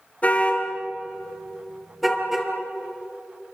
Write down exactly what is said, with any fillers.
(no speech)